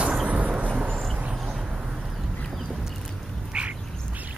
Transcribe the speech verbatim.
(no speech)